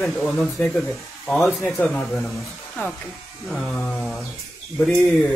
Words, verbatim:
ಒಂದೊಂದು snake all snakes R not venomous. Okay. ಬರೀ